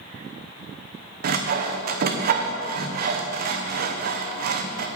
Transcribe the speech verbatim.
(no speech)